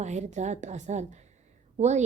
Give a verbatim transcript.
बाहेर जात असाल व